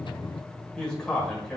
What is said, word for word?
Use cotton, okay?